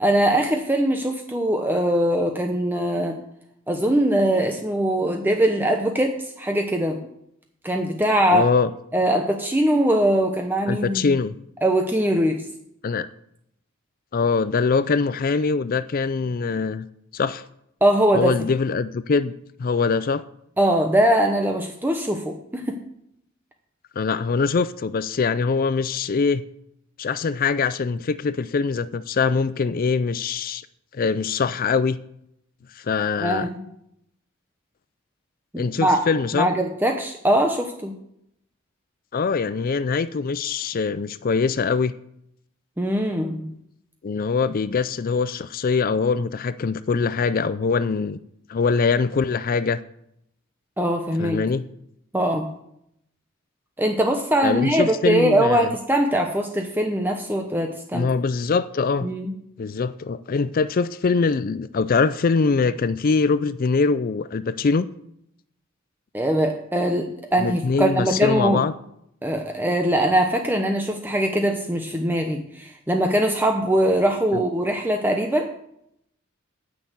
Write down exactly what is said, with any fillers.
انا اخر فيلم شفته آه، كان آه، اظن آه، اسمه ديفل ادفوكيت حاجه كده. كان بتاع اه، آه، الباتشينو، آه، وكان معاه مين؟ الباتشينو. آه، وكيني ريفز. انا اه ده اللي هو كان محامي، وده كان آه، صح. اه، هو ده هو صح. الديفل ادفوكيت، هو ده صح. اه، ده انا لو ما شفتوش شوفه. آه، لا هو انا شفته، بس يعني هو مش ايه، مش احسن حاجة، عشان فكرة الفيلم ذات نفسها ممكن ايه مش آه، مش صح قوي. ف آه. انت شفت ما الفيلم ما صح؟ عجبتكش؟ اه، شفته. اه، يعني هي نهايته مش مش كويسة قوي. امم. ان هو بيجسد هو الشخصية، او هو المتحكم في كل حاجة، او هو ال- هو اللي هيعمل كل حاجة. اه، فهماك. فاهماني؟ اه، انت بص على طب انت النهايه، شفت بس هي فيلم؟ هو هتستمتع في وسط الفيلم نفسه، ما هتستمتع. هو بالظبط اه مم. بالظبط اه انت شفت فيلم ال... او تعرف فيلم كان فيه روبرت دينيرو والباتشينو؟ آه، آه، انهي فكرت الاتنين لما مثلوا مع كانوا؟ بعض. آه، آه، لا، انا فاكره ان انا شفت حاجه كده بس مش في دماغي. لما كانوا اصحاب وراحوا رحله تقريبا.